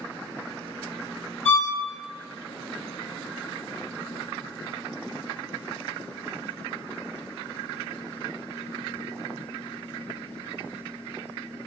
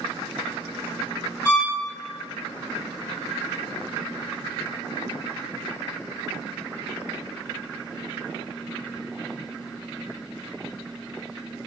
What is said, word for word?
(no speech)